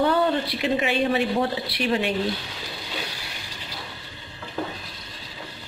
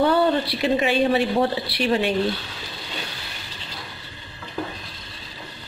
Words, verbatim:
और चिकन कढ़ाई हमारी बहुत अच्छी बनेगी।